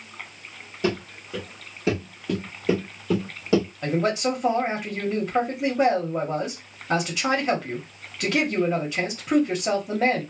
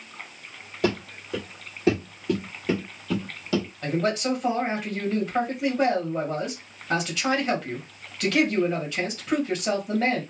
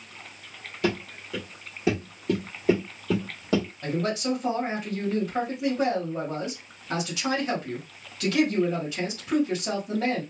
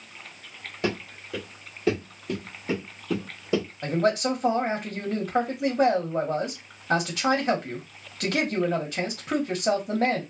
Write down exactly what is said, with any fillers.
I even went so far, after you knew perfectly well who I was, as to try to help you, to give you another chance to prove yourself the man